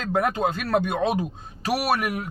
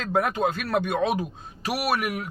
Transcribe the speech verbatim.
البنات واقفين ما بيقعدوا طول